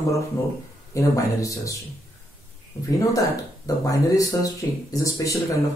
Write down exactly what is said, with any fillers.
number of nodes in a binary search tree. We know that the binary search tree is a special kind of